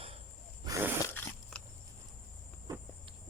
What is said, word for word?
(no speech)